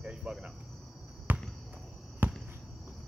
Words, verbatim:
Okay, you bugging out.